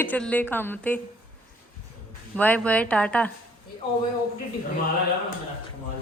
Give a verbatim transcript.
ਚੱਲੇ ਕੰਮ ਤੇ। Bye bye, Tata.